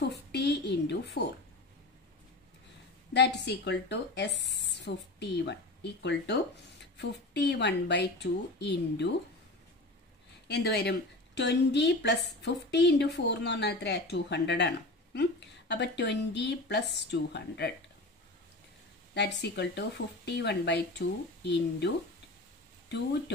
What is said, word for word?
fifty into four. That is equal to S fifty-one equal to fifty-one by two into എന്ത് വരും twenty plus fifty into four എന്ന് പറഞ്ഞാൽ എത്ര two hundred ആണ്. അപ്പോൾ twenty plus two hundred. That is equal to fifty-one by two into two